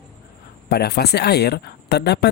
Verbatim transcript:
Pada fase air, terdapat